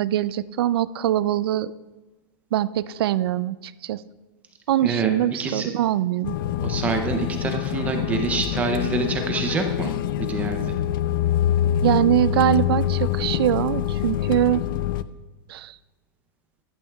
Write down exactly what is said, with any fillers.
gelecek falan, o kalabalığı ben pek sevmiyorum açıkçası. Onun dışında Ee, bir ikisi, sorun olmuyor. o saydığın iki tarafında geliş tarihleri çakışacak mı bir yerde? Yani galiba çakışıyor çünkü